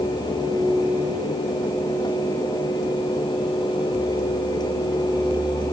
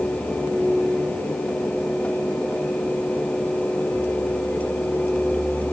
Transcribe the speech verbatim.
(no speech)